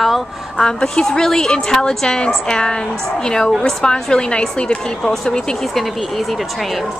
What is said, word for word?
Um, but he's really intelligent and, you know, responds really nicely to people, so we think he's going to be easy to train.